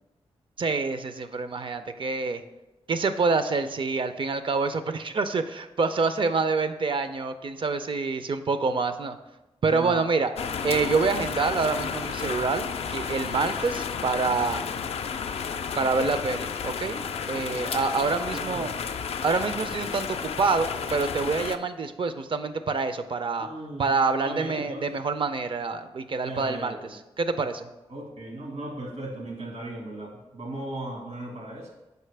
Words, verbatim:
Sí, sí, sí, pero imagínate, ¿qué, qué se puede hacer si al fin y al cabo eso película se pasó hace más de veinte años? Quién sabe si, si un poco más, ¿no? Pero bueno, Mm, mira, eh, yo voy a agendar ahora mismo en mi celular y el martes para, para ver la peli, ¿ok? Eh, a- ahora mismo, ahora mismo estoy un tanto ocupado, pero te voy a llamar después justamente para eso, para, mm, para hablar de, me- de mejor manera y quedar para Ya, el ya, ya. martes. ¿Qué te parece? Ok, no, no, perfecto, me encantaría, en verdad. Vamos a ponernos para eso.